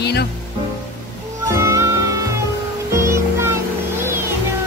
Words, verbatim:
Wow, mi panino!